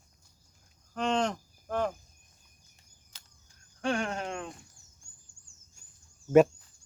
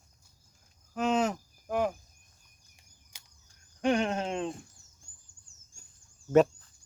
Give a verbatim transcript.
เบ็ด